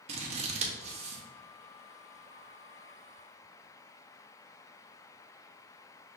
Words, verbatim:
(no speech)